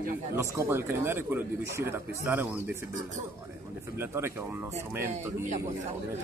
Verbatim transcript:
Lo scopo del calendario è quello di riuscire ad acquistare un defibrillatore, un defibrillatore che è uno strumento di